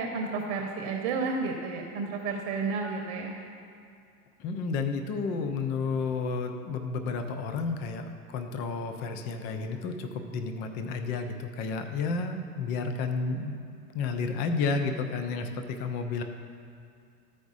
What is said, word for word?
kontroversi aja lah gitu ya, kontroversial gitu ya. Dan itu menurut beberapa orang kayak kontroversi yang kayak gini tuh cukup dinikmatin aja gitu, kayak ya biarkan ngalir aja gitu kan, yang seperti kamu bilang